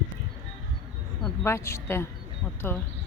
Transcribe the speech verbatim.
От бачите, ото